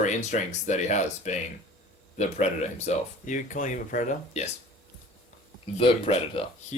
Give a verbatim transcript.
instincts that he has, being the predator himself. You calling him a predator? Yes. The huge, predator. Huge.